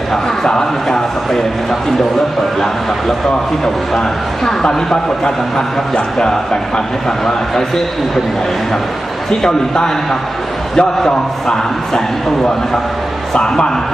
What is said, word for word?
สหรัฐอเมริกาสเปนนะครับอินโดเริ่มเปิดแล้วนะครับแล้วก็ที่เกาหลีใต้ตอนนี้ปรากฏการณ์สำคัญครับอยากจะแบ่งปันให้ฟังว่าไกเซ่ทูเป็นยังไงนะครับที่เกาหลีใต้นะครับยอดจองสามแสนตัวนะครับสามวัน